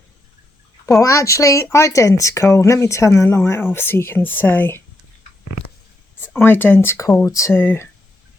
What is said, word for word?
Well, actually identical. Let me turn the light off so you can see. It's identical to